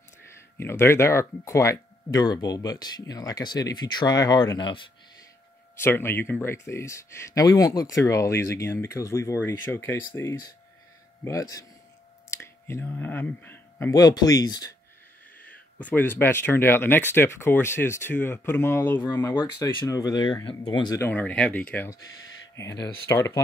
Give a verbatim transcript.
you know, they they are quite durable, but, you know, like I said, if you try hard enough, certainly you can break these. Now, we won't look through all these again because we've already showcased these, but, you know, I'm, I'm well pleased with the way this batch turned out. The next step, of course, is to uh, put them all over on my workstation over there, the ones that don't already have decals, and uh, start applying.